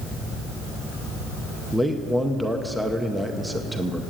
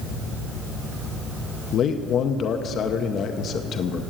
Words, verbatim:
Late one dark Saturday night in September,